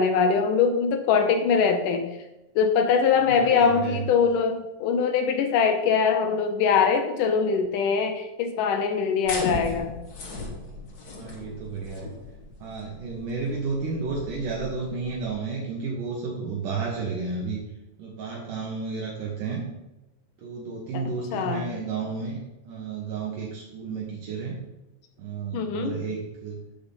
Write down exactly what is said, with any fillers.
वाले हम लोग मतलब कांटेक्ट में रहते हैं। तो पता चला मैं भी आऊंगी तो उन्होंने भी डिसाइड किया यार हम लोग भी आ रहे हैं तो चलो मिलते हैं, इस बहाने मिल लिया जाएगा। हाँ ये तो बढ़िया है। हाँ ए, मेरे भी दो तीन दोस्त है, ज्यादा दोस्त नहीं है गांव में, क्योंकि वो सब बाहर चले गए हैं अभी, मतलब बाहर काम वगैरह करते हैं। तो दो तीन दोस्त अच्छा। हैं गांव में। अ, गांव के एक स्कूल में टीचर है, अ, और हम्म। एक